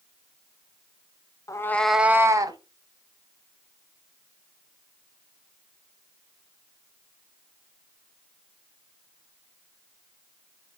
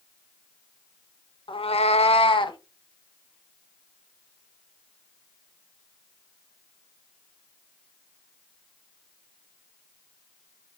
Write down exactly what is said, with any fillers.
(no speech)